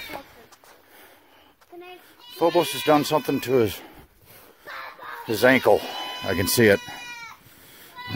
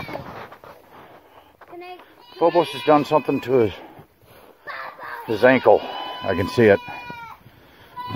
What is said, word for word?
Phobos has done something to his, his ankle. I can see it.